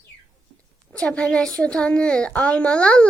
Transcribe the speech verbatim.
Çəpənək sultanı almalı